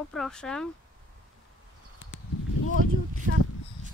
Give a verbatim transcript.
Proszę. Młodziutka.